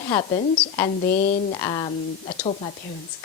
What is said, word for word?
happened, and then um, I told my parents,